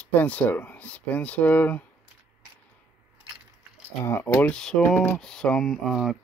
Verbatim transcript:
Spencer Spencer uh, also some uh,